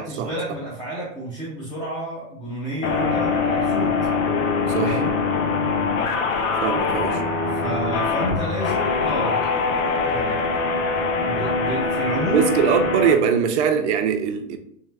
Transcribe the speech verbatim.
صح تشغلك من افعالك ومشيت بسرعه جنونيه وانت مبسوط. صح فاهمك يا باشا. ف- فانت لازم اه يعني ب- ب- في العموم. الريسك الاكبر يبقى المشاعر، يعني ال-